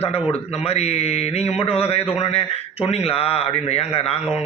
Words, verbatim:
சண்டை போடுது. இந்த மாதிரி நீங்கள் மட்டும் வந்து கையை தூக்கணுன்னே சொன்னீங்களா அப்படின்னு. ஏங்க நாங்கள்